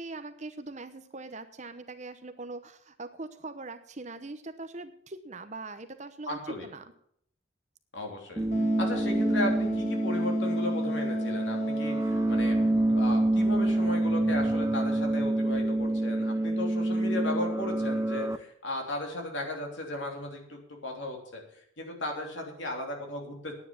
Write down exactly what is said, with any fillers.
আমাকে শুধু মেসেজ করে যাচ্ছে। আমি তাকে আসলে কোনো আ খোঁজ খবর রাখছি না। জিনিসটা তো আসলে ঠিক না বা এটা তো আসলে উচিতও আসলেই। না। অবশ্যই। আচ্ছা সেক্ষেত্রে আপনি কি, কি পরিবর্তনগুলো প্রথম এ এনেছিলেন? আপনি কি মানে আ কিভাবে সময়গুলোকে আসলে তাদের সাথে অতিবাহিত করছেন? আপনি তো সোশ্যাল মিডিয়া ব্যবহার করেছেন যে আ তাদের সাথে দেখা যাচ্ছে যে মাঝে, মাঝে একটু, একটু কথা হচ্ছে। কিন্তু তাদের সাথে কি আলাদা কোথাও ঘুরতে